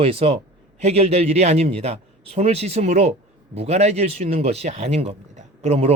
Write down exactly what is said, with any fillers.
해서 해결될 일이 아닙니다. 손을 씻음으로 무관해질 수 있는 것이 아닌 겁니다. 그러므로